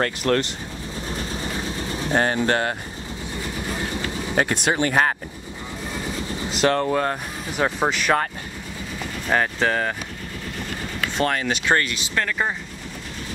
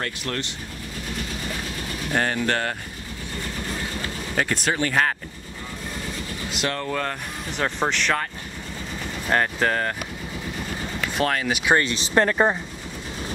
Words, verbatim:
brakes loose, and uh, that could certainly happen. So uh, this is our first shot at uh, flying this crazy Spinnaker.